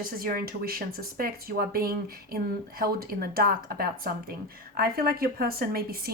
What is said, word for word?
just as your intuition suspects, you are being in, held in the dark about something. I feel like your person may be seeing